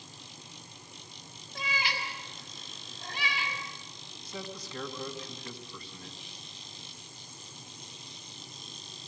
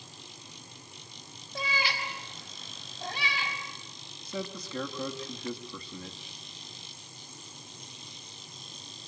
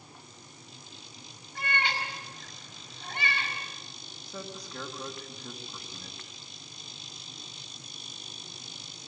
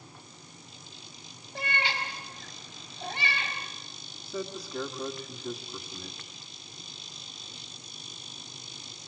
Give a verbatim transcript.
Set the Scarecrow to his personage.